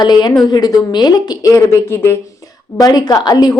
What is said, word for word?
ತಲೆಯನ್ನು ಹಿಡಿದು ಮೇಲಕ್ಕೆ ಏರಬೇಕಿದೆ. ಬಳಿಕ ಅಲ್ಲಿ